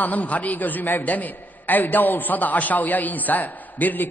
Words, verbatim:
Hanım karıyı gözüm evde mi? Evde olsa da aşağıya inse birlikte